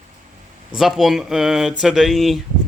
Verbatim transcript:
Zapłon C D I